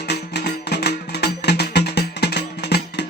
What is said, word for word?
(no speech)